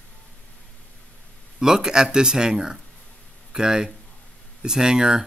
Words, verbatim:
look at this hanger. Okay, this hanger